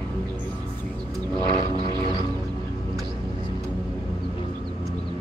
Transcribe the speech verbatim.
(no speech)